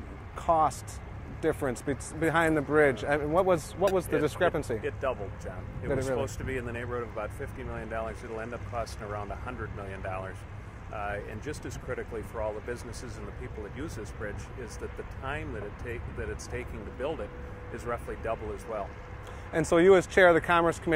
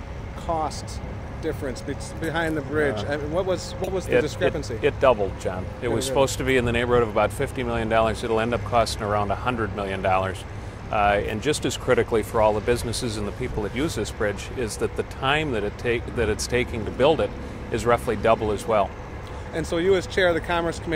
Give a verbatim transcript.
cost difference behind the bridge? Uh, I mean, what was what was the it, discrepancy? It, it doubled, John. It was supposed to be in the neighborhood of about fifty million dollars. It'll end up costing around one hundred million dollars. Uh, and just as critically for all the businesses and the people that use this bridge is that the time that it take that it's taking to build it is roughly double as well. And so you, as chair of the Commerce Committee,